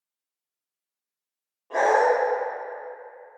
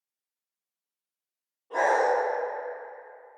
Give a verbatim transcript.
(no speech)